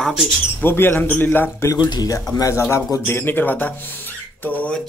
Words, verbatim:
यहाँ पे, वो भी अल्हम्दुलिल्लाह बिल्कुल ठीक है। अब मैं ज़्यादा आपको देर नहीं करवाता, तो